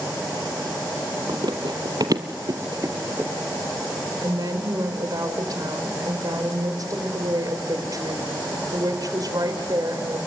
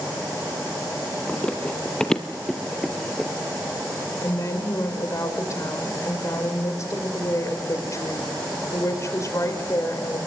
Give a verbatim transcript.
And then he went about the town, and got in the midst of a field of fig trees, the which was right there in the